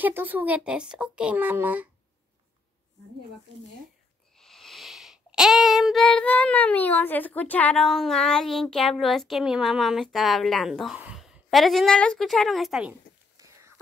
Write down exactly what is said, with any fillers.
Que tus juguetes. Ok, mamá. Eh, perdón, amigos, escucharon a alguien que habló. Es que mi mamá me estaba hablando. Pero si no lo escucharon, está bien.